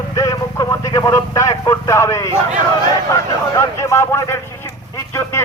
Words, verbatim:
মুখ্যমন্ত্রীকে পদত্যাগ করতে হবে। রাজ্যে মা বোনেদের ইজ্জত